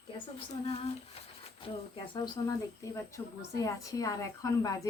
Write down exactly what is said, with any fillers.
ক্যাসব সোনা। তো ক্যাসব সোনা দেখতেই পাচ্ছ বসে আছে, আর এখন বাজে